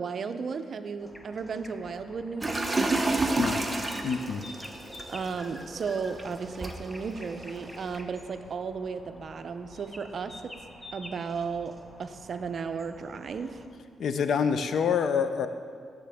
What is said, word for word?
Wildwood, have you ever been to Wildwood, New Jersey? Mm-hmm. Um, so obviously it's in New Jersey, um, but it's like all the way at the bottom. So for us, it's about a seven hour drive. Is it on the shore or, or